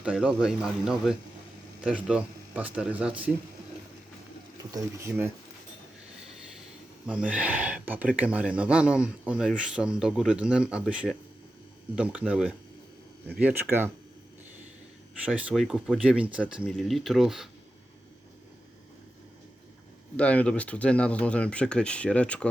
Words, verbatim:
stylowy i malinowy też do pasteryzacji. Tutaj widzimy, mamy paprykę marynowaną. One już są do góry dnem, aby się domknęły wieczka. sześć słoików po dziewięćset mililitrów. Dajemy do wystudzenia, możemy przykryć ściereczką.